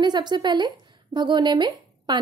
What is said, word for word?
सबसे पहले भगोने में